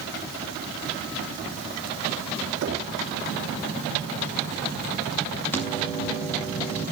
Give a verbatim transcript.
(no speech)